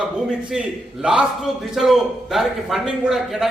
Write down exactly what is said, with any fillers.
భూమి ఇచ్చి లాస్ట్ దిశలో దానికి ఫండింగ్ కూడా కేటాయించారు.